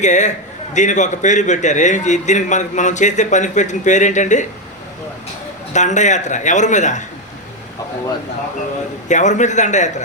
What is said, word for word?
దీనికి ఒక పేరు పెట్టారు. దీనికి మనకి మనం చేసే పనికి పెట్టిన పేరు ఏంటండి? దండయాత్ర. ఎవరి మీద ఎవరి మీద దండయాత్ర?